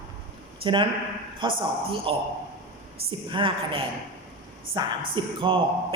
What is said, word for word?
ฉะนั้นข้อสอบที่ออกสิบห้าคะแนนสามสิบข้อ